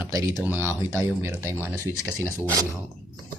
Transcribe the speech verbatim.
Tayo dito mga ahoy tayo, meron tayong mana switch kasi nasulang ako.